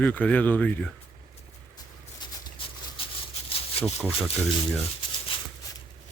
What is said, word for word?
Yukarıya doğru gidiyor. Çok korkak garibim ya.